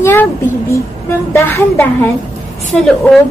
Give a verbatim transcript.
Niya, baby, ng dahan-dahan sa loob